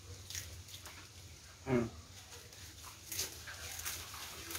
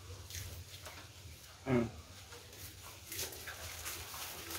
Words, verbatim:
Hmm.